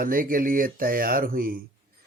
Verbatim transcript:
आने के लिए तैयार हुई।